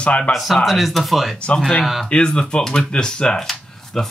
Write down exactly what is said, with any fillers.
side by side. Something is the foot. Something yeah. is the foot with this set.